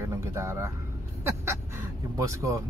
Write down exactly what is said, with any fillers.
ng gitara. Yung boss ko